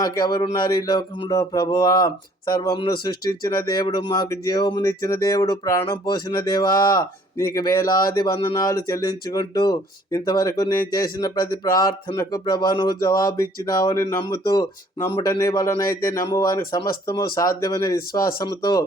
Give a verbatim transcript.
మాకెవరున్నారు ఈ లోకంలో ప్రభువా? సర్వమును సృష్టించిన దేవుడు, మాకు జీవమునిచ్చిన దేవుడు, ప్రాణం పోసిన దేవా, నీకు వేలాది వందనాలు చెల్లించుకుంటూ ఇంతవరకు నేను చేసిన ప్రతి ప్రార్థనకు ప్రభా నువ్వు జవాబు ఇచ్చినావని నమ్ముతూ, నమ్ముటని వలనైతే నమ్మువానికి సమస్తము సాధ్యమనే విశ్వాసంతో